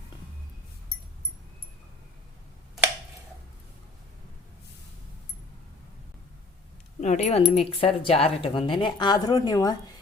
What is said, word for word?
ನೋಡಿ, ಒಂದು mixer jar ಇಟ್ಕೊಂಡೇನೆ. ಆದರೂ ನೀವು